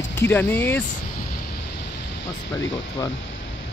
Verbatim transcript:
Kire néz, az pedig ott van.